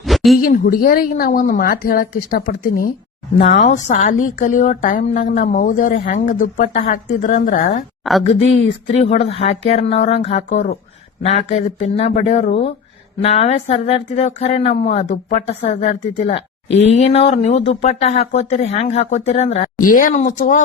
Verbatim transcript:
ಈಗಿನ ಹುಡುಗಿಯರಿಗೆ ನಾ ಒಂದ್ ಮಾತು ಹೇಳಕ್ ಇಷ್ಟಪಡ್ತೀನಿ. ನಾವ್ ಸಾಲಿ ಕಲಿಯೋ ಟೈಮ್ನಾಗ ನಮ್ಮ ಮೌದ್ಯವ್ರ ಹೆಂಗ್ ದುಪ್ಪಟ್ಟ ಹಾಕ್ತಿದ್ರಂದ್ರ ಅಗದಿ ಇಸ್ತ್ರಿ ಹೊಡೆದ್ ಹಾಕ್ಯಾರನ್ನವ್ರಂಗ್ ಹಾಕೋರು. ನಾಲ್ಕೈದು ಪಿನ್ನ ಬಡಿಯೋರು. ನಾವೇ ಸರಿದಾಡ್ತಿದೇವ್, ಖರೆ ನಮ್ಮ ದುಪ್ಪಟ್ಟ ಸರಿದಾಡ್ತಿದ್ದಿಲ್ಲ. ಈಗಿನವ್ರು ನೀವು ದುಪ್ಪಟ್ಟ ಹಾಕೋತೀರಿ, ಹೆಂಗ್ ಹಾಕೋತೀರಿ ಅಂದ್ರ ಏನ್ ಮುಚ್ಚುವ